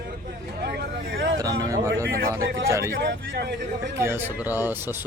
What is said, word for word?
ਤਰਾਨਵੇਂ ਮਗਰ ਨਵਾਦ ਇੱਕ ਚਾਲੀ ਕਿਆ ਸਵਰਾਜ